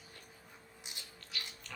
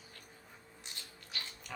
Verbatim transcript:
(no speech)